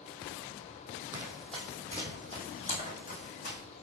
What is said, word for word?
(no speech)